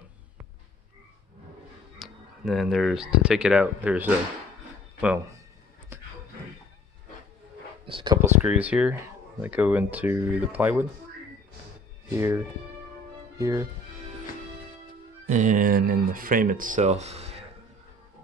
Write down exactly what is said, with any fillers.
And then there's, to take it out, there's a, well, there's a couple screws here that go into the plywood. Here, here. And in the frame itself,